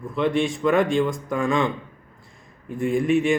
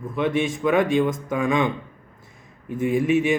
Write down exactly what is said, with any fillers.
ಬೃಹದೇಶ್ವರ ದೇವಸ್ಥಾನ ಇದು ಎಲ್ಲಿದೆ